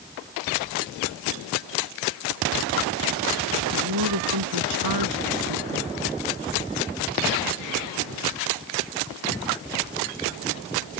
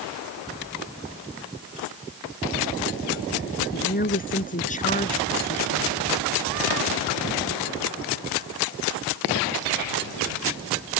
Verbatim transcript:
Really think we charge it.